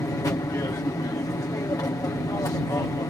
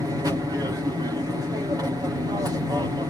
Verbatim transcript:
(no speech)